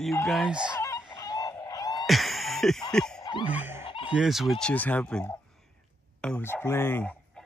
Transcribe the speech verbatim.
You guys, guess what just happened? I was playing